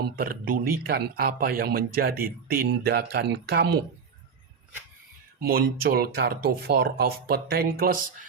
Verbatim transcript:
memperdulikan apa yang menjadi tindakan kamu. Muncul kartu Four of Pentacles,